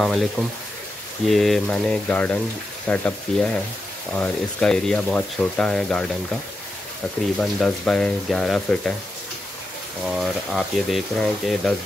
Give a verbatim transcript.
अस्सलामुअलैकुम। ये मैंने गार्डन सेटअप किया है और इसका एरिया बहुत छोटा है। गार्डन का तकरीबन दस बाय ग्यारह फिट है और आप ये देख रहे हैं कि दस